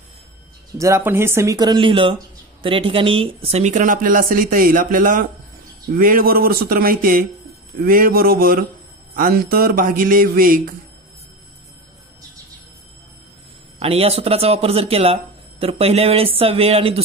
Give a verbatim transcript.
जर आपण हे समीकरण लिहिलं तर या ठिकाणी समीकरण आपल्याला असं लिहिता येईल, आपल्याला वेळ बरोबर सूत्र माहिती आहे, वेळ बरोबर अंतर भागिले वेग, आणि या सूत्राचा वापर जर केला तर पहिल्या वेळेसचा वेळ आणि